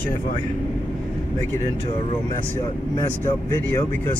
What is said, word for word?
If I make it into a real messy, messed up video, because